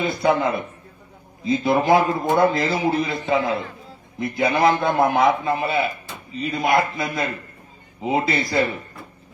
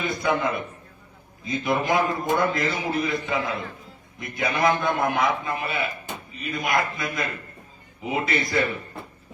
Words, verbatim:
ఇస్తాడు. ఈ దుర్మార్గుడు కూడా నేను మూడు వేలు ఇస్తాడు. మీ జనం అంతా మా మాట నమ్మలే, ఈడి మాట నమ్మారు, ఓటేశారు.